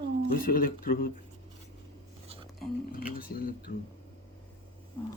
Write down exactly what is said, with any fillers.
Oh. Uy, si electrode. Ano si electrode? Oh.